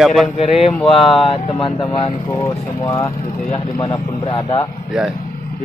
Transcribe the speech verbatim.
Kirim-kirim buat teman-temanku semua gitu ya, dimanapun berada. Ya.